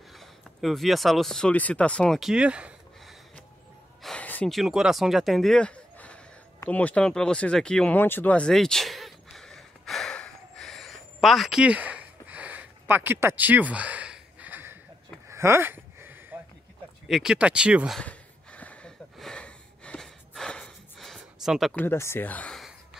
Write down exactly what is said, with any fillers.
Eu vi essa solicitação aqui, senti no coração de atender. Tô mostrando para vocês aqui um monte do azeite. Parque Paquitativa. Hã? Equitativa. Santa Cruz da Serra.